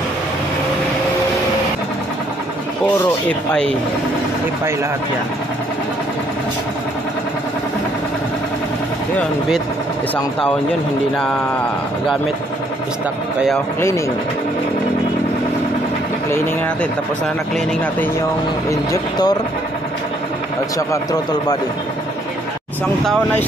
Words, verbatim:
Puro F I. F I lahat yan. Yun, bit. Isang taon yun, hindi na gamit. Stock, kaya cleaning. Cleaning natin. Tapos na na-cleaning natin yung injector at saka throttle body. Isang taon na